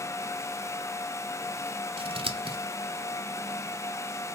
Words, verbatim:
(no speech)